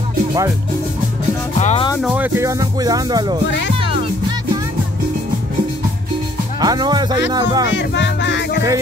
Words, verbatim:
¿Cuál? No sé. Ah, no, es que ellos andan cuidando a los... Por eso. Ah, no, a desayunar, va.